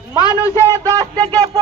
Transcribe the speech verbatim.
মানুষের দশ থেকে